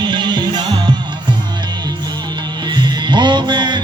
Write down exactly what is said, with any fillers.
(no speech)